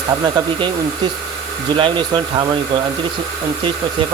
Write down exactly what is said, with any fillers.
સ્થાપના કપી કઈ उनतीस जुलाई उन्नीस सौ अट्ठावन को अंतरिक्ष अंतरिक्ष प्रक्षेपण